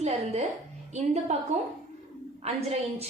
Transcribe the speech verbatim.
இருந்து இந்த பக்கம் அஞ்சரை இன்ச்